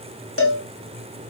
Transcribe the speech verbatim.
(no speech)